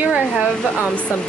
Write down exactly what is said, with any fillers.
Here I have um, some